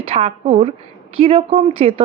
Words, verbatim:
ঠাকুর কীরকম চেতনা